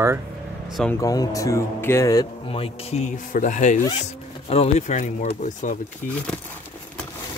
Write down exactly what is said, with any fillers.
So I'm going to get my key for the house. I don't live here anymore, but I still have a key.